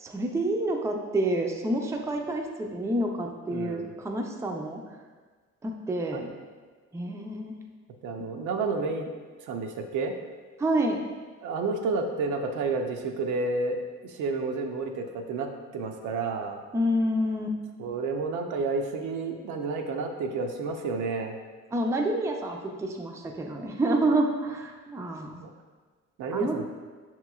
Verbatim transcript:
それでいいのかっていう、その社会体質でいいのかっていううん。悲しさも、だって、はい。ねだってあの、永野芽郁さんでしたっけ？はい。あの人だってなんか大河自粛で シーエム も全部降りてとかってなってますから、うーん。それもなんかやりすぎなんじゃないかなっていう気はしますよね。あの、成宮さんは復帰しましたけどね。ああ。成宮さん、あの、